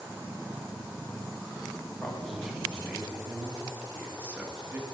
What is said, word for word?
Proposition eight, that's fifty.